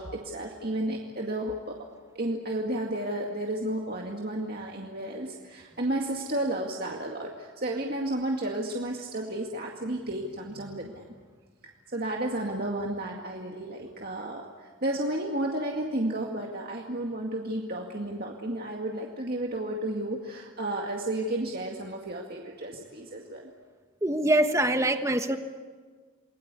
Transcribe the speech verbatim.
itself. Even the in Ayodhya there are, there is no orange one uh, anywhere else, and my sister loves that a lot. So every time someone travels to my sister place, they actually take cham cham with them. So that is another one that I really like. Uh, there are so many more that I can think of, but uh, I don't want to keep talking and talking. I would like to give it over to you, uh, so you can share some of your favorite recipes as well. Yes, I like Mysore